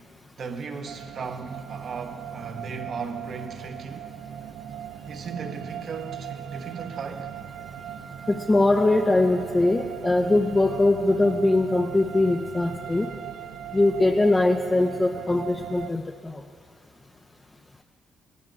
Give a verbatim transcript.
The views from up uh, there are breathtaking. Is it a difficult difficult hike? It's moderate, I would say. A good workout without being completely exhausting. You get a nice sense of accomplishment at the top.